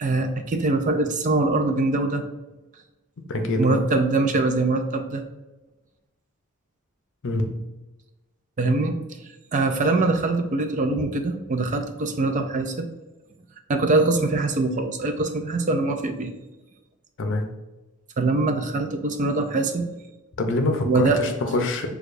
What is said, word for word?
آه، أكيد هيبقى فرق السما والأرض بين ده وده. أكيد أه. مرتب ده مش هيبقى زي مرتب ده. مم. فاهمني؟ آه فلما دخلت كلية العلوم وكده ودخلت قسم رياضة وحاسب، أنا كنت عايز قسم فيه حاسب وخلاص، أي قسم فيه حاسب أنا موافق بيه. تمام. فلما دخلت قسم رياضة وحاسب طب ليه ما فكرتش وبدأت تخش